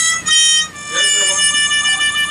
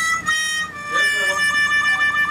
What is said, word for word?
Yes,